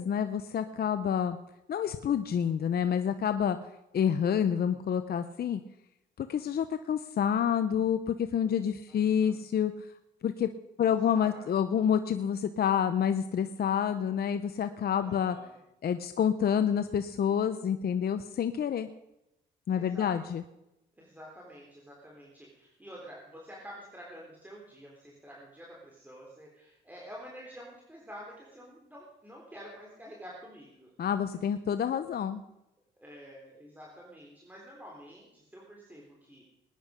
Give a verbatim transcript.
né, você acaba não explodindo, né, mas acaba errando, vamos colocar assim, porque você já está cansado, porque foi um dia difícil, porque por alguma ma algum motivo você está mais estressado, né, e você acaba, eh, descontando nas pessoas, entendeu, sem querer, não é Exato. verdade? Exatamente, exatamente. E outra, você acaba estragando o seu dia, você estraga o dia da pessoa, você é é uma energia muito pesada que, assim, eu não não não quero mais carregar comigo. Ah, você tem toda a razão. É, exatamente. Mas normalmente, se eu percebo que